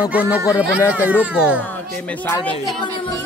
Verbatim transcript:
No, no corresponde a este grupo. Que me salve.